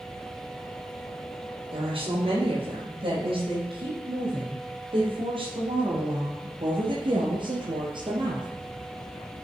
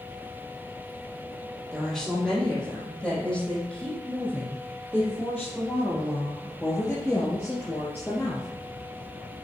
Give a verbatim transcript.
There are so many of them that as they keep moving, they force the water along over the gills and towards the mouth.